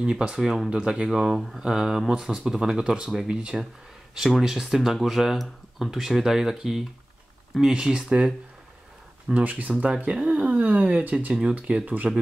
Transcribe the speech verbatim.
nie pasują do takiego e, mocno zbudowanego torsu, jak widzicie. Szczególnie jeszcze z tym na górze. On tu się wydaje taki mięsisty. Nóżki są takie, wiecie, cieniutkie tu, żeby